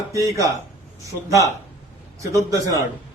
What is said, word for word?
కార్తీక శుద్ధ చతుర్దశి నాడు